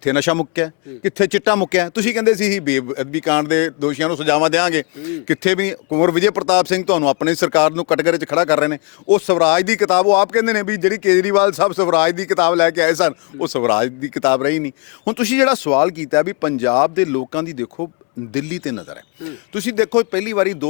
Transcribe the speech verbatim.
ਕਿੱਥੇ ਨਸ਼ਾ ਮੁੱਕਿਆ, ਕਿੱਥੇ ਚਿੱਟਾ ਮੁੱਕਿਆ। ਤੁਸੀਂ ਕਹਿੰਦੇ ਸੀ ਬੇਅਦਬੀ ਕਾਂਡ ਦੇ ਦੋਸ਼ੀਆਂ ਨੂੰ ਸਜ਼ਾਵਾਂ ਦੇਵਾਂਗੇ, ਕਿੱਥੇ ਵੀ। ਕੁੰਵਰ ਵਿਜੇ ਪ੍ਰਤਾਪ ਸਿੰਘ ਤੁਹਾਨੂੰ ਆਪਣੀ ਸਰਕਾਰ ਨੂੰ ਕਟਘਰੇ 'ਚ ਖੜਾ ਕਰ ਰਹੇ ਨੇ। ਉਹ ਸਵਰਾਜ ਦੀ ਕਿਤਾਬ, ਉਹ ਆਪ ਕਹਿੰਦੇ ਨੇ ਵੀ ਜਿਹੜੀ ਕੇਜਰੀਵਾਲ ਸਾਹਿਬ ਸਵਰਾਜ ਦੀ ਕਿਤਾਬ ਲੈ ਕੇ ਆਏ ਸਨ, ਉਹ ਸਵਰਾਜ ਦੀ ਕਿਤਾਬ ਰਹੀ ਨਹੀਂ। ਹੁਣ ਤੁਸੀਂ ਜਿਹੜਾ ਸਵਾਲ ਕੀਤਾ ਵੀ ਪੰਜਾਬ ਦੇ ਲੋਕਾਂ ਦੀ ਦੇਖੋ ਦਿੱਲੀ ਤੇ ਨਜ਼ਰ ਹੈ। ਤੁਸੀਂ ਦੇਖੋ ਪਹਿਲੀ ਵਾਰੀ ਦੋ